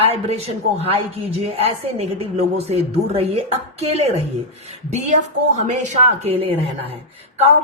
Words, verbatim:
Vibration को high कीजिए, ऐसे नेगेटिव लोगों से दूर रहिए, अकेले रहिए। डीएफ को हमेशा अकेले रहना है।